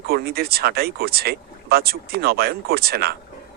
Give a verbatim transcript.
কর্মীদের ছাঁটাই করছে বা চুক্তি নবায়ন করছে না।